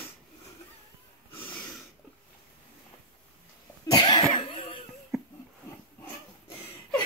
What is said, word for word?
(no speech)